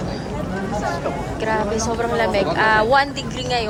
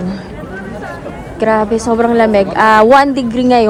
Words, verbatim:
Grabe, sobrang lamig. Uh, one degree ngayon.